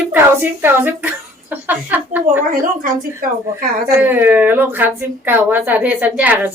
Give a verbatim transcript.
สิบเก้าสิบเก้าสิบเก้าผู้บอกว่าให้ลงคันสิบเก้าบ่ค่ะอาจารย์เออลงคันสิบเก้าว่าจะเทสัญญา